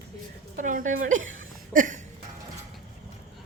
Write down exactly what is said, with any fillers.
ਪਰੌਂਠੇ ਬਣੇ